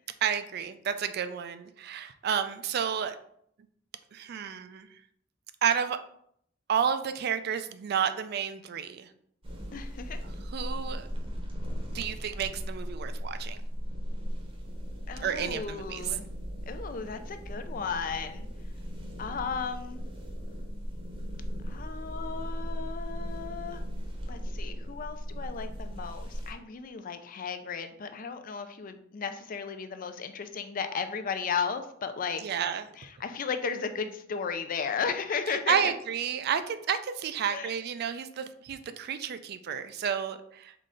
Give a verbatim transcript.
I agree. That's a good one. Um, so, hmm, out of all of the characters, not the main three, who do you think makes the movie worth watching? Or any of the Ooh. movies? Ooh, that's a good one. Um, uh, let's see. Who else do I like the most? I really like Hagrid, but I don't know if he would necessarily be the most interesting to everybody else, but like Yeah, I feel like there's a good story there. I agree. I could I could see Hagrid, you know, he's the he's the creature keeper. So